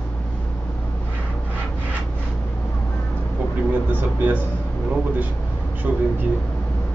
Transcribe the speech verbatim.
comprimento dessa peça. Eu não vou deixar, deixa eu ver aqui.